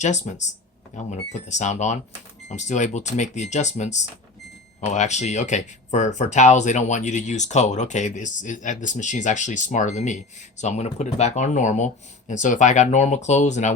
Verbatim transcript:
adjustments. Now I'm going to put the sound on. I'm still able to make the adjustments. Oh, actually, okay. For for towels, they don't want you to use code. Okay, this it, this machine is actually smarter than me. So I'm going to put it back on normal. And so if I got normal clothes and I